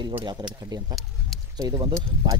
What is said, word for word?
ಇಲ್ಲಿ ನೋಡಿ ಯಾವ ಥರ ಇದೆ ಕಡ್ಡಿ ಅಂತ. ಸೊ ಇದು ಒಂದು ಬಾಜಿ